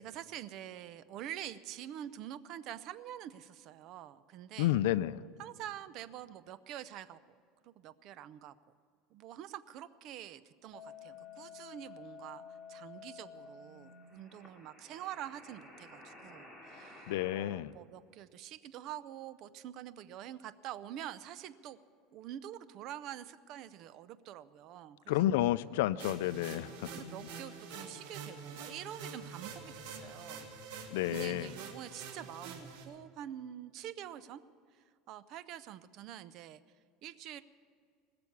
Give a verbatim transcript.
제가 사실 인제 원래 이 짐은 등록한 지 한 삼 년은 됐었어요. 근데 음 네네. 항상 매번 뭐 몇 개월 잘 가고 그리고 몇 개월 안 가고 뭐 항상 그렇게 됐던 것 같아요. 그러니까 꾸준히 뭔가 장기적으로 운동을 막 생활화하진 못해 가지고 어 네. 뭐 몇 개월 또 쉬기도 하고 뭐 중간에 뭐 여행 갔다 오면 사실 또 운동으로 돌아가는 습관이 되게 어렵더라고요. 그래서 그럼요. 쉽지 않죠. 네네. 그래서 몇 개월 또 그냥 쉬게 되고 막 이런 게 좀 반복이 됐어요. 근데 인제 네. 요번에 진짜 마음 먹고 한 칠 개월 전? 어 팔 개월 전부터는 인제 일 주일